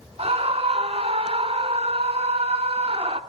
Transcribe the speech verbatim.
(no speech)